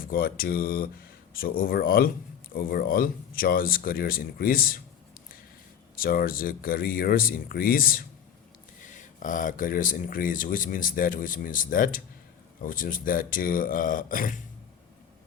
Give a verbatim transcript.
We've got uh, so overall overall Charles careers increase Charles careers increase uh, careers increase which means that which means that which means that uh, uh,